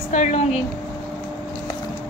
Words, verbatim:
कर लूँगी।